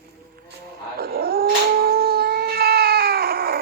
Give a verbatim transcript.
(no speech)